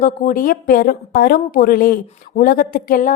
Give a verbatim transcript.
கூடிய பெரும் பரும்பொருளே, உலகத்துக்கெல்லாம்